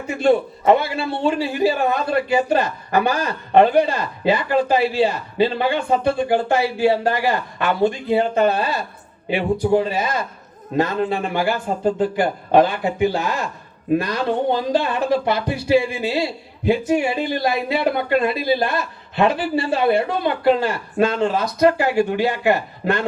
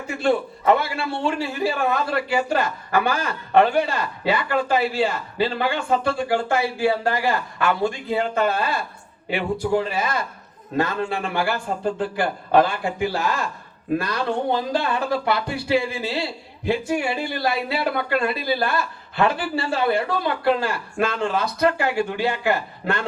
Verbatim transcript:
ಆಗ್ತಿದ್ಲು. ಅವಾಗ ನಮ್ಮ ಊರಿನ ಹಿರಿಯರ ಆದ್ರಕ್ಕೆ ಹತ್ರ, ಅಮ್ಮ ಅಳಬೇಡ, ಯಾಕೆ ಅಳ್ತಾ ಇದೀಯಾ, ನಿನ್ನ ಮಗ ಸತ್ತದ ಕಳ್ತಾ ಇದ್ದೀಯ ಅಂದಾಗ ಆ ಮುದುಕಿ ಹೇಳ್ತಾಳ, ಏ ಹುಚ್ಚುಗೋಡ್ರೆ, ನಾನು ನನ್ನ ಮಗ ಸತ್ತದಕ್ಕ ಅಳಾಕತ್ತಿಲ್ಲ, ನಾನು ಒಂದ ಹಡದ ಪಾಪಿಷ್ಟೇ ಇದೀನಿ, ಹೆಚ್ಚಿಗೆ ಹಡಿಲಿಲ್ಲ, ಇನ್ನೆರಡು ಮಕ್ಕಳನ್ನ ಹಡಿಲಿಲ್ಲ, ಹಡದಿದ್ನಂದ್ರೆ ಅವ್ ಎರಡೂ ಮಕ್ಕಳನ್ನ ನಾನು ರಾಷ್ಟ್ರಕ್ಕಾಗಿ ದುಡಿಯಾಕ ನಾನು